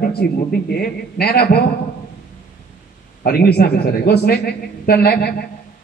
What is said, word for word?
அடிச்சு முடிக்கு நேரா போ. அவர் இங்கிலீஷ் தான் பேசுறாரு. Go straight, turn left.